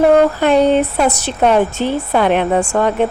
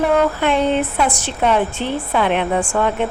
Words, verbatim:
hello hi ਸਤਿ ਸ਼੍ਰੀ ਅਕਾਲ ਜੀ, ਸਾਰਿਆਂ ਦਾ ਸਵਾਗਤ